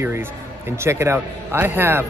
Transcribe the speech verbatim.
series and check it out. I have